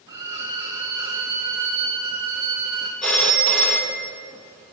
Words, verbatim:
(no speech)